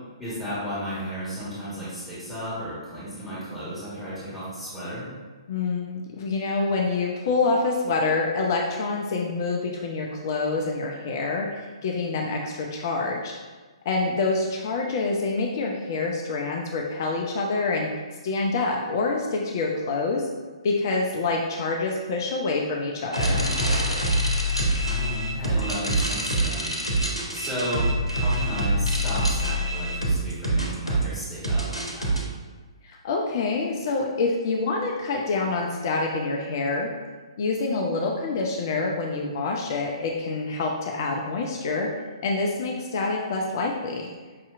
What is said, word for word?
Is that why my hair sometimes, like, sticks up or clings to my clothes after I take off the sweater? Mm, you know, when you pull off a sweater, electrons they move between your clothes and your hair, giving them extra charge. And those charges, they make your hair strands repel each other and stand up or stick to your clothes because like charges push away from each other. Oh, okay, well, that makes sense then. So, how can I stop static electricity from making my hair stick up like that? Okay, so if you want to cut down on static in your hair, using a little conditioner when you wash it, it can help to add moisture, and this makes static less likely.